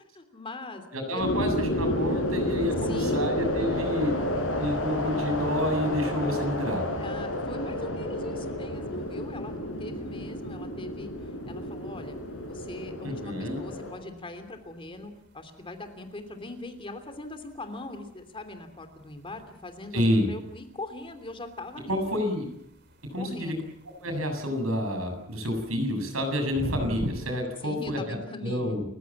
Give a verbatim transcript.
Mas Já estava quase fechando a porta e aí a comissária Sim. teve teve um pouco de dó e deixou você entrar. Ah, foi mais ou menos isso mesmo, viu. Ela teve mesmo, ela teve ela falou: "Olha, você a última pessoa, Uhum. você pode entrar, entra correndo, acho que vai dar tempo, entra, vem, vem", e ela fazendo assim com a mão, eles sabe, na porta do embarque, fazendo assim pra eu Sim. ir correndo, e eu já estava E ali, qual foi e como você diria correndo. que qual foi a reação da do seu filho? Você estava viajando em família, certo? Qual Sim, foi a da minha família. reação?